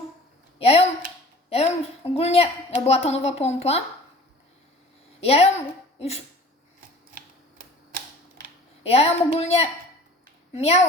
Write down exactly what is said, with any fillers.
Ja ją, ja ją ogólnie, była ta nowa pompa. Ja ją już, ja ją ogólnie miał,